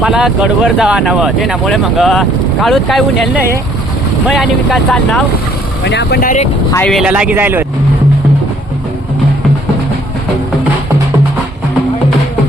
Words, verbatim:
मला गडवर जावा नवं ते नामुळे मग काळूत काय उन्हेल नाही मग आणि विकास चालणार म्हणजे आपण डायरेक्ट हायवेला लागी जायलो.